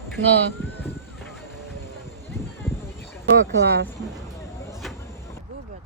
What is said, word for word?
Ну. О, класно.